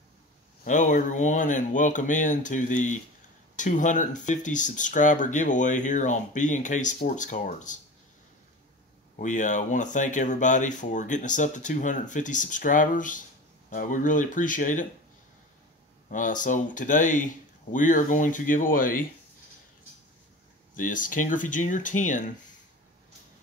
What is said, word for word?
Hello everyone, and welcome in to the two hundred fifty subscriber giveaway here on B and K Sports Cards. We uh, want to thank everybody for getting us up to two hundred fifty subscribers. Uh, we really appreciate it. Uh, so today we are going to give away this Ken Griffey Junior ten